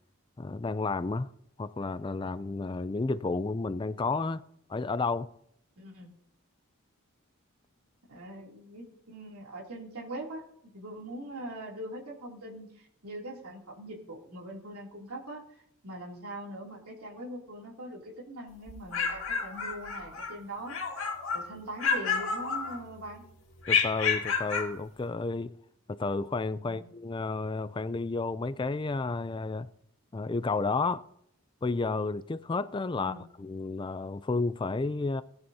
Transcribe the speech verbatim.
ờ, đang làm á, hoặc là, là làm ờ, những dịch vụ của mình đang có á, ở ở đâu? Ừ. À, ở trên trang web á thì Phương muốn ờ, đưa hết các thông tin như các sản phẩm dịch vụ mà bên Phương đang cung cấp á, mà làm sao nữa mà cái trang web của Phương nó có được cái tính năng để mà người ta có thể mua hàng ở trên đó rồi thanh toán tiền luôn á bạn. Từ từ từ từ ok, từ từ khoan khoan ờ, khoan đi vô mấy cái ờ, ờ, yêu cầu đó. Bây giờ trước hết á là, là Phương phải